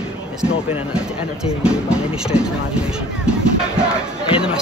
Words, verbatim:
It's not been an entertaining game by any stretch of the imagination. And